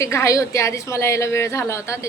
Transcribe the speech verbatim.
घाई होती, आधीच मला यायला वेळ झाला होता.